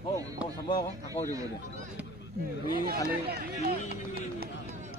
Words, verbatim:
Oh, oh, sama ako, ako rin mo din. Hindi kali.